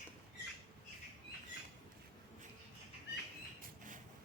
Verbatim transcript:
(no speech)